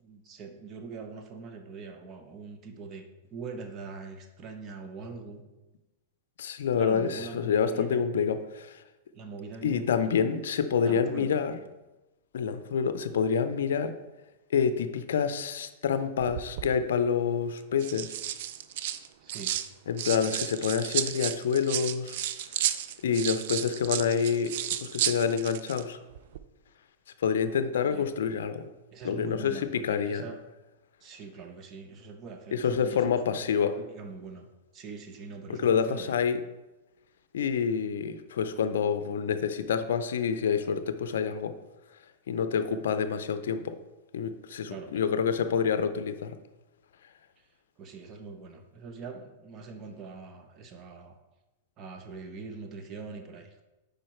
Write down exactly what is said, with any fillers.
se- yo creo que de alguna forma se podría, o a- algún tipo de cuerda extraña o algo, Sí, la pero verdad que luego la eso sería movida bastante viene, complicado. la movida Y viene con el, también se el podrían anzuelo. mirar, el anzuelo, se podrían mirar eh, típicas trampas que hay para los peces. Sí, En plan, las que se ponen así en riachuelos y los peces que van ahí, pues que se quedan enganchados. Se podría intentar sí. construir algo. Esa es Lo que muy no sé si buena, porque picaría. esa, sí, claro que sí, eso se puede hacer, Eso es de eso, y eso forma es una, pasiva. una técnica muy buena. Sí, sí, sí, no, pero Porque eso lo es dejas muy, ahí y pues cuando necesitas más y si hay suerte pues hay algo. Y no te ocupa demasiado tiempo. Y claro, yo creo que se podría reutilizar. pues sí, esa es muy buena. Eso es ya más en cuanto a eso, a, a sobrevivir, nutrición y por ahí.